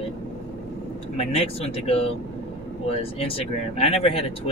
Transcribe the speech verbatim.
My next one to go was Instagram. I never had a Twitter.